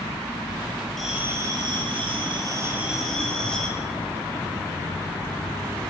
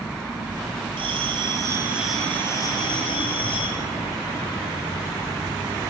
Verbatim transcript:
(no speech)